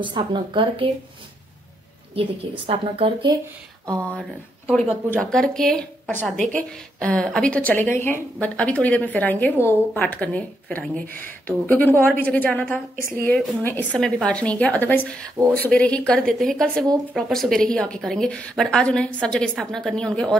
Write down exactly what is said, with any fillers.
स्थापना करके, ये देखिए स्थापना करके और थोड़ी बहुत पूजा करके प्रसाद देके अभी तो चले गए हैं, बट अभी थोड़ी देर में फिर आएंगे, वो पाठ करने फिर आएंगे। तो क्योंकि उनको और भी जगह जाना था इसलिए उन्होंने इस समय भी पाठ नहीं किया, अदरवाइज वो सवेरे ही कर देते हैं। कल से वो प्रॉपर सवेरे ही आके करेंगे, बट आज उन्हें सब जगह स्थापना करनी है उनके और